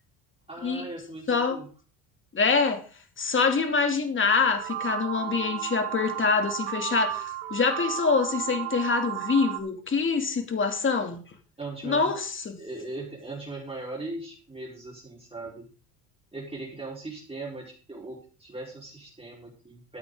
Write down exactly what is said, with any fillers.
E Ai, eu sou muito só ciumenta. é, só de imaginar ficar num ambiente apertado, assim, fechado. Já pensou se ser enterrado vivo? Que situação! É um dos meus, Nossa! é, é- é um dos meus maiores medos, assim, sabe? Eu queria criar um sistema, tipo, que- ou que tivesse um sistema que